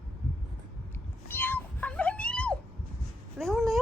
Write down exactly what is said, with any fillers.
เมียวหันมาทางนี้เร็วเร็วเร็ว